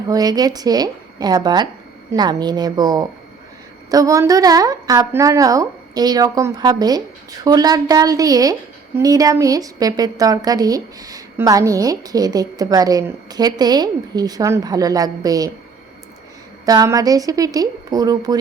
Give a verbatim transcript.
হয়ে গেছে, এবার নামিয়ে নেব। তো বন্ধুরা, আপনারাও এই রকম ভাবে ছোলার ডাল দিয়ে নিরামিষ পেঁপের তরকারি বানিয়ে খেয়ে দেখতে পারেন, খেতে ভীষণ ভালো লাগবে। তো আমার রেসিপিটি পুরোপুরি